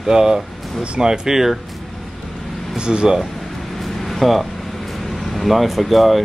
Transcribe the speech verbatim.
Uh, this knife here, this is a, uh, a knife a guy